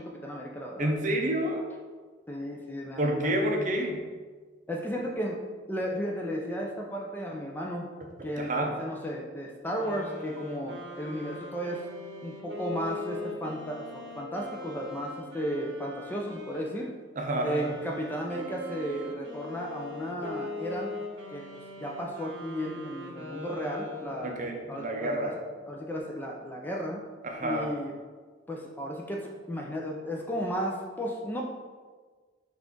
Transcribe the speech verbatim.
Capitán América, la verdad. ¿En serio? Sí, sí, la ¿Por qué? ¿Por neta. qué? Es que siento que, le, fíjate, le decía esta parte a mi hermano, que él conoce, Ajá. no sé, de Star Wars, que como el universo todavía es un poco más este, fanta- fantástico, o sea, más este, fantasioso, se puede decir. eh, Ajá. Capitán América se retorna a una era que pues, ya pasó aquí en, en el mundo real, Ok, la, ahora la sí que, las- guerra. ahora sí que las- la, la guerra, y Ajá. pues ahora sí que, es- imagínate, es como más, pos- no